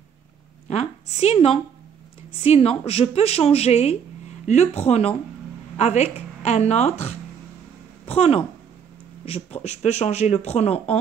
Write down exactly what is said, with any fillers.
Hein? Sinon, sinon, je peux changer le pronom avec un autre pronom. Je, je peux changer le pronom on